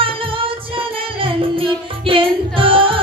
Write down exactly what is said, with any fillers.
ఆలోచనలన్నీ ఎంతో